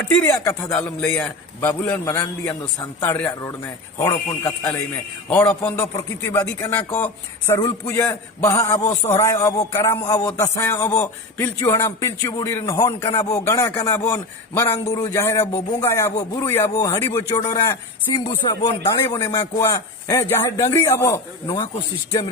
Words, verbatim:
अटीरिया कथा दालम लैया बाबूलाल मरांडी आम सांताड़ रोड में हर हपन कथा लई में हर हपन दो प्रकृतिवादी कना को सरुल पूजा बाहा आबो सोहराय आबो कराम आबो दासाय आबो पिलचू हड़ाम पिलचू बुड़ी रन हन कना बो गणा कना बोन मारांग बुरु जाहेर बो बोंगा आबो बुरु आबो हाड़ी बो चोडोरा सिम बुसा बोन दाड़े बोन एमा कोआ हे जाहेर डांगरी आबो नोआ को सिस्टम